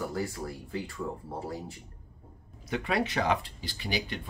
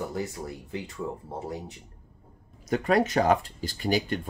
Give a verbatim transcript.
the Leslie V twelve model engine. The crankshaft is connected